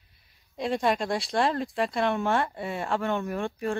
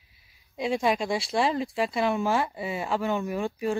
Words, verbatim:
Evet arkadaşlar, lütfen kanalıma e, abone olmayı unutmuyoruz.